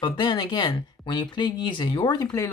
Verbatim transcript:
But then again, when you play Giza, you already play